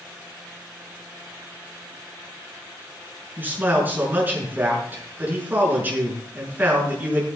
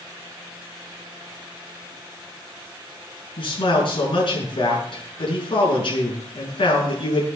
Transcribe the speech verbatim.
You smiled so much, in fact, that he followed you, and found that you had